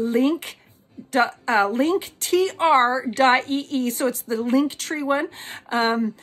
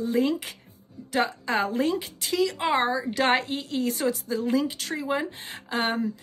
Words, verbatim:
link, uh, linktr dot e e. So it's the Linktree one. Um,